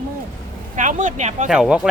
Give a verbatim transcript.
เช้ามืดเนี่ยแถวพวก